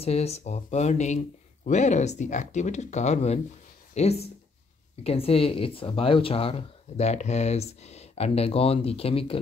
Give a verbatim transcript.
or burning, whereas the activated carbon is, you can say, it's a biochar that has undergone the chemical